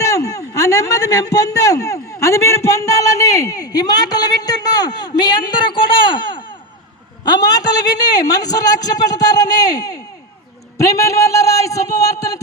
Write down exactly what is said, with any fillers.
ఆ నెమ్మది మేము పొందాం. అది మీరు పొందాలని ఈ మాటలు వింటున్నా మీ అందరూ కూడా ఆ మాటలు విని మనసు రక్ష పెడతారని ప్రియమైన వాళ్ళారా ఈ శుభవార్తను